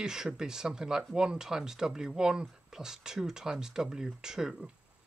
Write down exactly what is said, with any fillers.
should be something like one times W one plus two times W two.